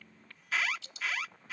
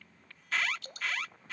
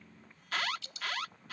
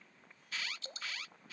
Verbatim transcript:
(no speech)